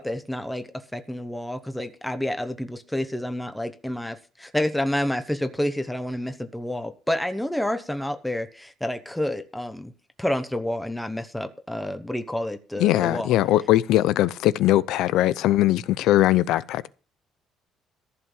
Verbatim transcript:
That's not, like, affecting the wall 'cause, like, I'll be at other people's places, I'm not, like, in my f like I said, I'm not in my official places, I don't wanna mess up the wall, but I know there are some out there that I could, um, put onto the wall and not mess up, uh, what do you call it? The the Yeah, wall. yeah, or or you can get, like, a thick notepad, right? Something that you can carry around your backpack.